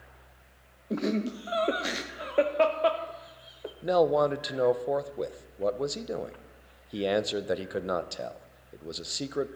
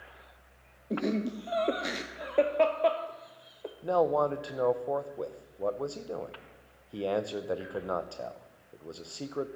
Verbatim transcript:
Nell wanted to know forthwith what was he doing. He answered that he could not tell. It was a secret